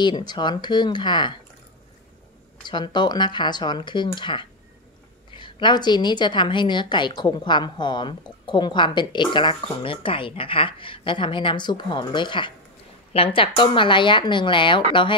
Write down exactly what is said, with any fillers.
ช้อนครึ่งค่ะช้อนโต๊ะนะคะช้อนครึ่งค่ะเหล้าจีนนี้จะทำให้เนื้อไก่คงความหอมคงความเป็นเอกลักษณ์ของเนื้อไก่นะคะและทำให้น้ำซุปหอมด้วยค่ะหลังจากต้มมาระยะหนึ่งแล้วเราให้